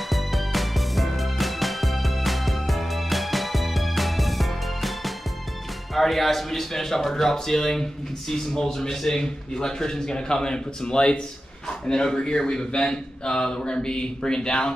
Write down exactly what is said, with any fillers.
Alrighty guys, so we just finished up our drop ceiling. You can see some holes are missing. The electrician's gonna come in and put some lights. And then over here we have a vent uh, that we're gonna be bringing down.